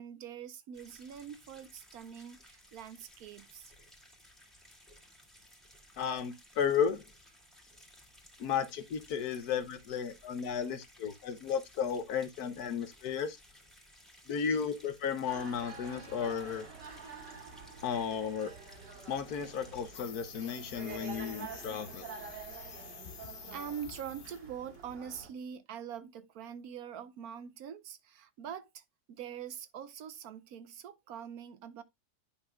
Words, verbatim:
There's New Zealand for its stunning landscapes. Um, Peru, Machu Picchu is definitely on the list too. It looks so ancient and mysterious. Do you prefer more mountainous or or mountainous or coastal destination when you travel? I'm drawn to both. Honestly, I love the grandeur of mountains, but there's also something so calming about